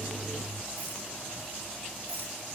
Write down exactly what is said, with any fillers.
(no speech)